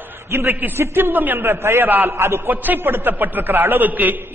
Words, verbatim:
இன்றைக்கு சிற்றின்பம் என்ற பெயரால் அது கொச்சைப்படுத்தப்பட்டிருக்கிற அளவுக்கு